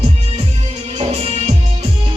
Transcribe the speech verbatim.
(no speech)